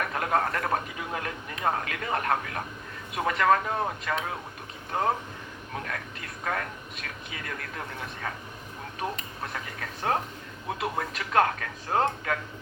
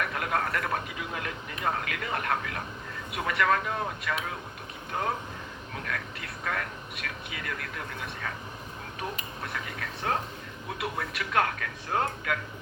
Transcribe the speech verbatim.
Kalau anda dapat tidur dengan nyenyak, lena, alhamdulillah. So macam mana cara untuk kita mengaktifkan sirkadian rhythm dengan sihat untuk pesakit kanser, untuk mencegah kanser dan